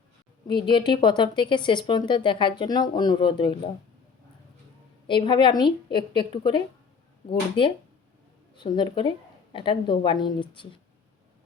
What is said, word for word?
ভিডিওটি প্রথম থেকে শেষ পর্যন্ত দেখার জন্য অনুরোধ রইল। এইভাবে আমি একটু একটু করে গুড় দিয়ে সুন্দর করে একটা ডো বানিয়ে নিচ্ছি।